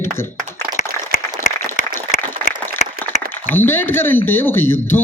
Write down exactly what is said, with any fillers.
అంబేద్కర్ అంటే ఒక యుద్ధం.